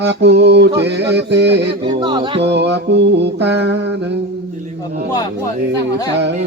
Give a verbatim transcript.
Aku jete toto aku kaneng.